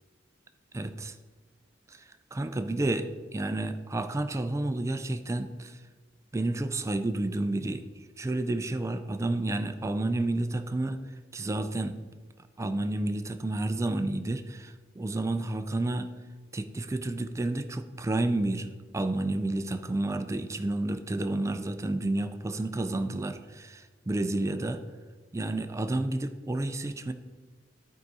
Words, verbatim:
Evet. Kanka bir de yani Hakan Çalhanoğlu gerçekten benim çok saygı duyduğum biri. Şöyle de bir şey var. Adam yani Almanya milli takımı ki zaten Almanya milli takımı her zaman iyidir. O zaman Hakan'a teklif götürdüklerinde çok prime bir Almanya milli takımı vardı. iki bin on dörtte de onlar zaten Dünya Kupası'nı kazandılar Brezilya'da. Yani adam gidip orayı seçme